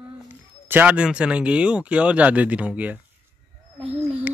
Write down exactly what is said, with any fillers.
चार दिन से नहीं गई हो कि और ज्यादा दिन हो गया? नहीं नहीं